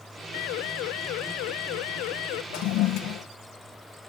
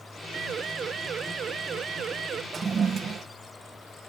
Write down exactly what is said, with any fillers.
(no speech)